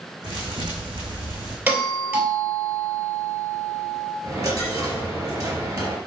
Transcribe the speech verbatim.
(no speech)